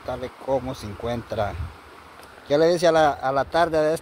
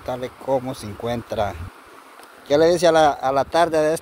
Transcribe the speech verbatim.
Tal cómo se encuentra. ¿Qué le dice a la, a la tarde de esto?